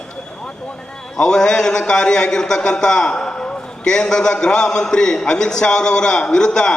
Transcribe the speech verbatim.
ಅವಹೇಳನಕಾರಿಯಾಗಿರ್ತಕ್ಕಂಥ ಕೇಂದ್ರದ ಗೃಹ ಮಂತ್ರಿ ಅಮಿತ್ ಶಾ ಅವರವರ ವಿರುದ್ಧ